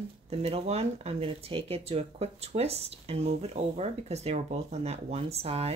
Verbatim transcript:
the middle one, I'm going to take it, do a quick twist, and move it over because they were both on that one side.